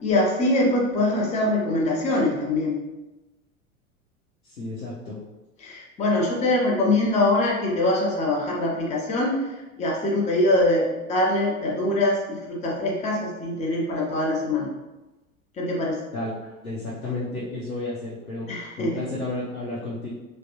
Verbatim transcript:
Y así después podés hacer recomendaciones también. Sí, esatto. Bueno, yo te recomiendo ahora que te vayas a bajar la aplicación y a hacer un pedido de carne, verduras y frutas frescas, así tenés para toda la semana. ¿Qué te parece? Dale, exactamente eso voy a hacer, pero fue un placer hablar hablar contigo.